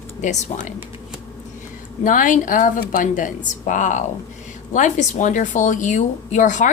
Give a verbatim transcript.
This one. Nine of Abundance. Wow. Life is wonderful. You, your heart